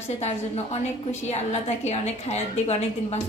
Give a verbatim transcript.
সে তার জন্য অনেক খুশি। আল্লাহ তাকে অনেক হায়াত দিক, অনেক দিন বাঁচা।